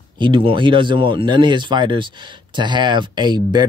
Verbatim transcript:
He do want, he doesn't want none of his fighters to have a better